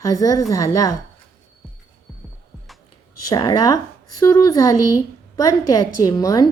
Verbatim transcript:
हजर झाला. शाळा सुरू झाली, पण त्याचे मन